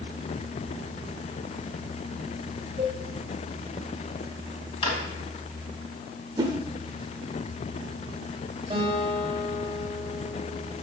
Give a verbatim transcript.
(no speech)